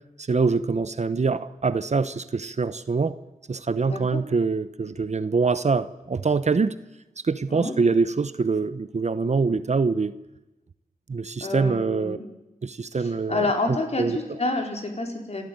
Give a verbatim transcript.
C'est là où j'ai commencé à me dire: «Ah bah ça, c'est ce que je fais en ce moment, ça serait bien quand même D'accord. que que je devienne bon à ça». En tant qu'adulte, est-ce que tu Mmh penses qu'il y mh. a des choses que le le gouvernement ou l'État ou les le système, heu, Hem, le système, heu, alors en tant qu'adulte, là, je sais pas si tu avais